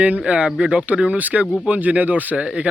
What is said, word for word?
Doctor ইউনূসকে গোপন জিনে ধরছে। এখানে